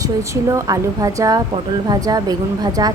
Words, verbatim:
হয়েছিল আলু ভাজা, পটল ভাজা, বেগুন ভাজা,